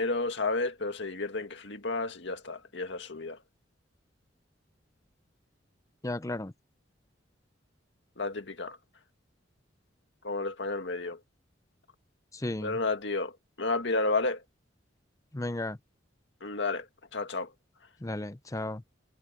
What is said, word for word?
Pero, ¿sabes? Pero se divierten que flipas y ya está. Y esa es su vida. Ya, claro. La típica. Como el español medio. Sí. Pero nada, tío. Me voy a pirar, ¿vale? Venga, Dale. Chao, chao. dale, chao.